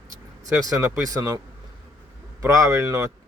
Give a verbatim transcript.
Це все написано правильно,